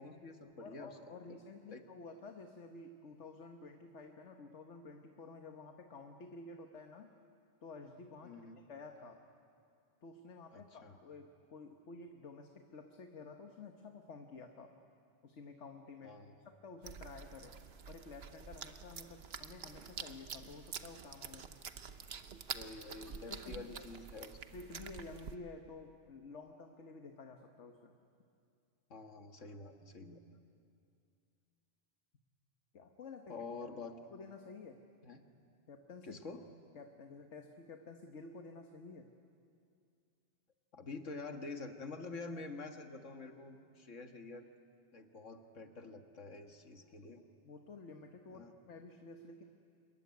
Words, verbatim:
ये सब बढ़िया। और रिसेंटली क्या हुआ था, जैसे अभी टू थाउजेंड ट्वेंटी फाइव है ना, टू थाउजेंड ट्वेंटी फोर में जब वहाँ पे काउंटी क्रिकेट होता है ना, तो अर्शदीप वहाँ खेलने गया था। तो उसने वहाँ पे का- अच्छा। कोई कोई एक डोमेस्टिक क्लब से खेल रहा था, उसने अच्छा परफॉर्म किया था उसी में, काउंटी में। हो हाँ सकता है उसे ट्राई करे, और एक लेफ्ट हैंडर हमेशा हमेशा हमें हमेशा चाहिए था, तो हो सकता है वो काम आए। वही वही लेफ्टी वाली चीज है। फिट भी है, यंग भी है, तो लॉन्ग टर्म के लिए भी देखा जा सकता है उसे। हाँ हाँ, सही बात है, सही बात है। क्या आपको क्या लगता है, और बाकी कैप्टन को देना सही है? है कैप्टनसी, किसको? कैप्टन जैसे टेस्ट की कैप्टनसी गिल को देना सही है? अभी तो यार दे सकते हैं, मतलब यार मैं मैं सच बताऊं, मेरे को श्रेयस अय्यर लाइक बहुत बेटर लगता है इस चीज के लिए। वो तो लिमिटेड है ओवर, ना। मैं भी श्रेयस, लेकिन